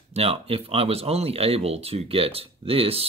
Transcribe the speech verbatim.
Now, if I was only able to get this